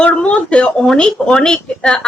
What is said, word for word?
ওর মধ্যে অনেক অনেক